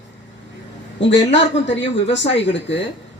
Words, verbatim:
உங்க எல்லாருக்கும் தெரியும், விவசாயிகளுக்கு